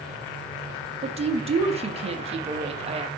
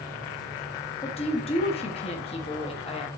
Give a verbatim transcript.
What do you do if you can't keep a weight? I